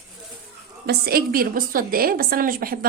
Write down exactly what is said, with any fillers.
بس ايه كبير، بصوا قد ايه، بس انا مش بحب